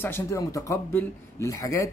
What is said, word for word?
عشان تبقى متقبل للحاجات